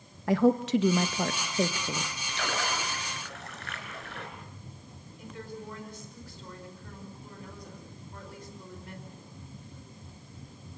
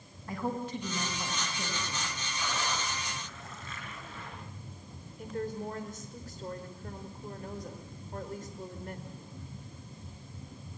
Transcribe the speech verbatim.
I hope to do my part faithfully. If there's more in this spook story than Colonel McClure knows of, or at least will admit.